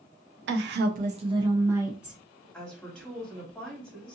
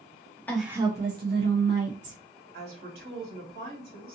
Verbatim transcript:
A helpless little mite. As for tools and appliances,